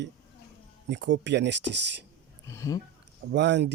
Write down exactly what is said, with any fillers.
ni co pianistes abandi